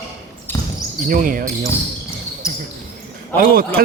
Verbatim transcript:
인용이에요, 인용. 아이고,